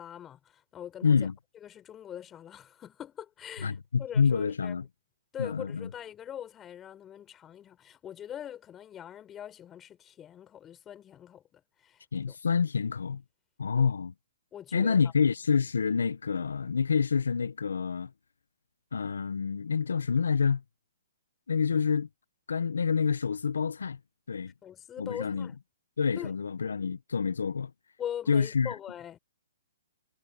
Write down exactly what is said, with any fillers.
拉嘛，那我跟他讲嗯，这个是中国的沙拉，啊，或者中国说是。的沙拉，对，或者说嗯嗯带一个肉菜让他们尝一尝。我觉得可能洋人比较喜欢吃甜口的，酸甜口的这种。甜酸甜口，嗯，哦，哎，我觉得。那你可以试试那个，你可以试试那个，嗯，那个叫什么来着？那个就是干那个那个手撕包菜，对，手撕我不知道你，包菜。对，手对，撕包，不知道你做没做过，我没做就是过哎。